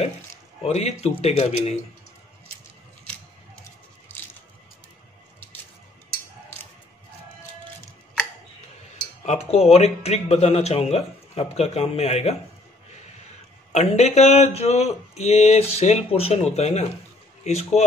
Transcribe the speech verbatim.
है और ये टूटेगा भी नहीं। आपको और एक ट्रिक बताना चाहूँगा, आपका काम में आएगा। अंडे का जो ये सेल पोर्शन होता है ना, इसको